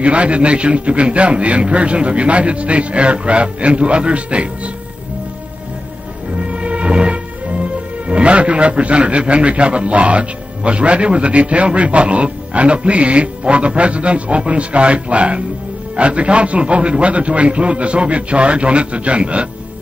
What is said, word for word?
United Nations to condemn the incursions of United States aircraft into other states. American Representative Henry Cabot Lodge was ready with a detailed rebuttal and a plea for the President's open sky plan. As the Council voted whether to include the Soviet charge on its agenda,